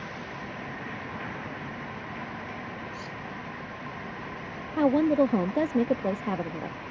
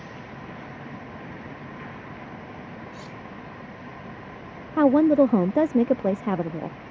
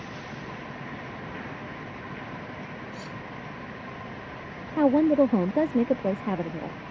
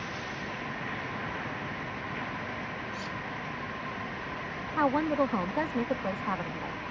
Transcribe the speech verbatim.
How one little home does make a place habitable.